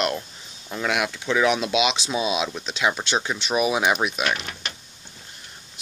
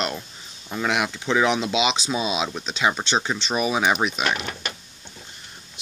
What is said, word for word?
So I'm going to have to put it on the box mod with the temperature control and everything.